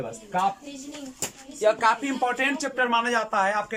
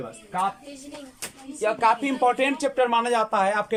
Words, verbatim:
काफी यह काफी इंपॉर्टेंट चैप्टर माना जाता है आपके